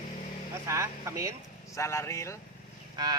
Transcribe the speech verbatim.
ภาษาเขมรซาลาริล